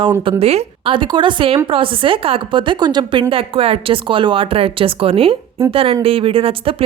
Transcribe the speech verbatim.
ఉంటుంది. అది కూడా సేమ్ ప్రాసెసే, కాకపోతే కొంచెం పిండి ఎక్కువ యాడ్ చేసుకోవాలి, వాటర్ యాడ్ చేసుకొని. ఇంతేనండి. వీడియో నచ్చితే